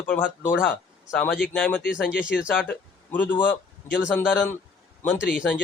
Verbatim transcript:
प्रभात लोढा, सामाजिक न्याय मंत्री संजय शिरसाट, मृद व जलसंधारण मंत्री संजय